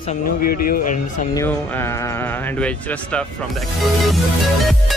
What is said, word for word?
some new video and some new uh, adventurous stuff from the expert.